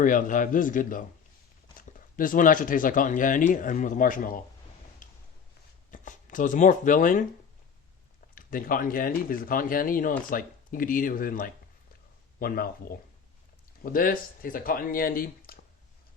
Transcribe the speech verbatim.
on top. This is good though. This one actually tastes like cotton candy and with a marshmallow. So it's more filling than cotton candy, because the cotton candy, you know, it's like you could eat it within like one mouthful. With this, tastes like cotton candy,